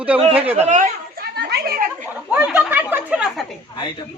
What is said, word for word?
উঠে গেল।